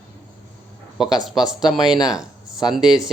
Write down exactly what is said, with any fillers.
ఒక స్పష్టమైన సందేశం